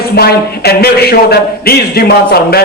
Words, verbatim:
mind and make sure that these demands are met.